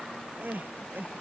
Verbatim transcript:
(no speech)